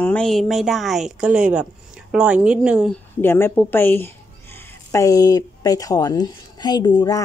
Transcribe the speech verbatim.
ไม่ไม่ได้ก็เลยแบบรออีกนิดนึงเดี๋ยวแม่ปุ๊ไปไปไปถอนให้ดูราก